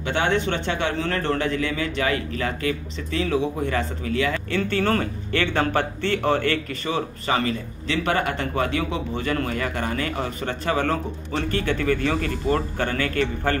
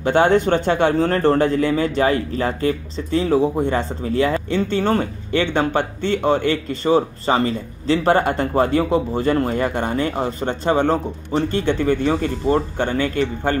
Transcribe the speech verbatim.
बता दें, सुरक्षा कर्मियों ने डोंडा जिले में जाई इलाके से तीन लोगों को हिरासत में लिया है। इन तीनों में एक दंपत्ति और एक किशोर शामिल है, जिन पर आतंकवादियों को भोजन मुहैया कराने और सुरक्षा बलों को उनकी गतिविधियों की रिपोर्ट करने के विफल